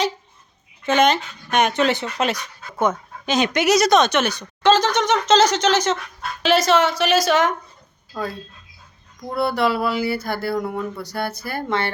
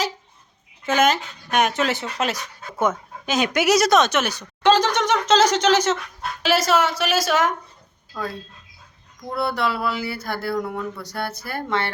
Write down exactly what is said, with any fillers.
চলে আয়, হ্যাঁ চলে এসো, চলে এসো। কর এ হেঁপে গিয়েছো তো, চলে এসো, চলো চলো চলো চলো চলে এসো, চলে এসো, চলে এসো, চলে এসো। ওই পুরো দলবল নিয়ে ছাদে হনুমান বসে আছে। মায়ের